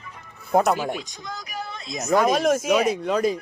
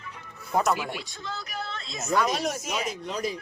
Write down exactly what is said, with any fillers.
Photo. Yes. Loading, loading, loading.